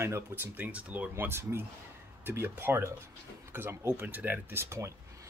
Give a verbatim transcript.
line up with some things that the Lord wants me to be a part of, because I'm open to that at this point.